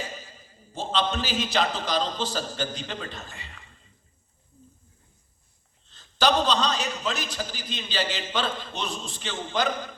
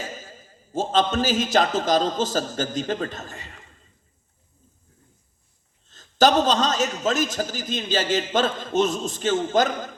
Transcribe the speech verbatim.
वो अपने ही चाटुकारों को सदगद्दी पे बिठा गए। तब वहां एक बड़ी छतरी थी इंडिया गेट पर, उस, उसके ऊपर